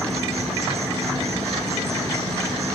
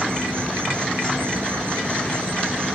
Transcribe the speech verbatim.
(no speech)